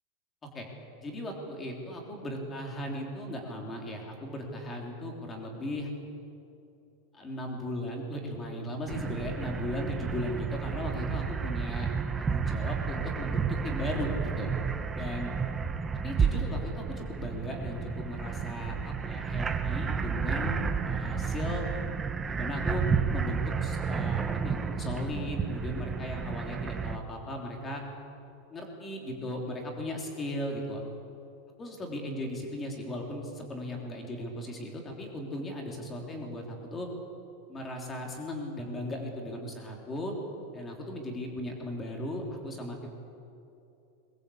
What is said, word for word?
Oke, jadi waktu itu aku bertahan itu nggak lama ya, aku bertahan tuh kurang lebih enam bulan, wih lumayan lama sih sebenarnya enam bulan, tujuh bulan gitu karena waktu itu aku punya tanggung jawab untuk membentuk tim baru gitu. Dan tapi jujur waktu itu aku cukup bangga dan cukup merasa apa ya, happy dengan, eee, hasil di mana aku membentuk s eee, tim yang solid, kemudian mereka yang awalnya tidak tahu apa-apa mereka ngerti gitu, mereka punya skill gitu. Aku s lebih enjoy di situnya sih, walaupun sepenuhnya aku nggak enjoy dengan posisi itu, tapi untungnya ada sesuatu yang membuat aku tuh merasa seneng dan bangga gitu dengan usahaku, dan aku tuh menjadi punya teman baru, aku sama tim